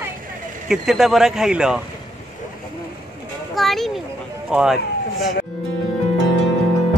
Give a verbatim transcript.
कितटा बरा खाइल?